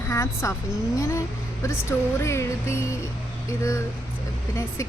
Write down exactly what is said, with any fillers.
Hats off. ഇങ്ങനെ ഒരു story എഴുതി ഇത് പിന്നെ